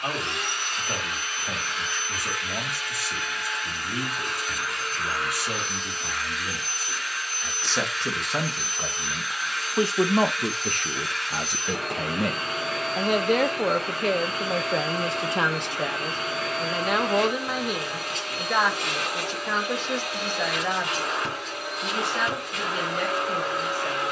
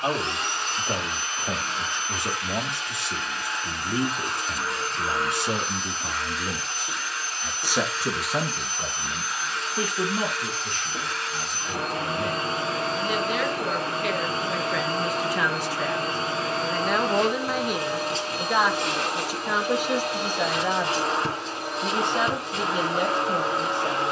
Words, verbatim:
old gold coinage was at once perceived to be legal tender beyond certain defined limits, except to the central government, which would not be issued as it came in. I have therefore prepared for my friend Mister Thomas Travers, and I now hold in my hand a document which accomplishes the desired object. We were settled to begin next morning at seven